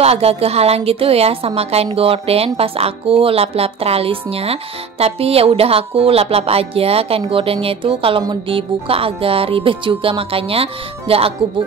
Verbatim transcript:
agak kehalang gitu ya sama kain gorden pas aku lap-lap tralisnya, tapi ya udah aku lap-lap aja. Kain gordennya itu kalau mau dibuka agak ribet juga, makanya nggak aku buka